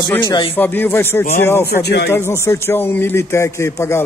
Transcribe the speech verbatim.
sortear aí. O Fabinho vai sortear, vamos, vamos o Fabinho e o Thales vão sortear um Militec aí pra galera.